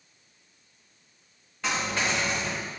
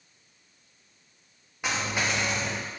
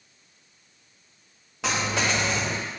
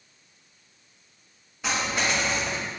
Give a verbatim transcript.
(no speech)